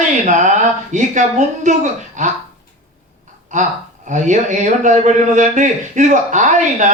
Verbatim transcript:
ఆయన ఇక ముందు ఏమని రాయబడి ఉన్నదండి? ఇదిగో ఆయన